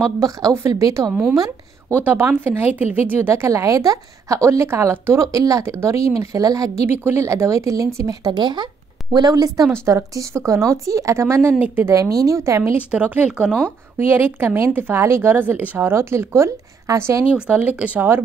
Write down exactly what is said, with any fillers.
المطبخ او في البيت عموما. وطبعا في نهاية الفيديو ده كالعادة هقولك على الطرق اللي هتقدري من خلالها تجيبي كل الادوات اللي انت محتاجاها. ولو لسه ما اشتركتيش في قناتي اتمنى انك تدعميني وتعملي اشتراك للقناة، وياريت كمان تفعلي جرس الاشعارات للكل عشان يوصلك اشعار